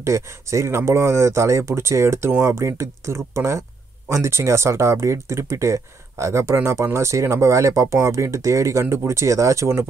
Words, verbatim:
சரி நம்மளும் அதை தலையை பிடிச்சி எடுத்துருவோம் அப்படின்ட்டு திருப்பின வந்துச்சுங்க அசால்ட்டாக. அப்படியே திருப்பிட்டு அதுக்கப்புறம் என்ன பண்ணலாம், சரி நம்ம வேலையை பார்ப்போம் அப்படின்ட்டு தேடி கண்டுபிடிச்சி ஏதாச்சும் ஒன்று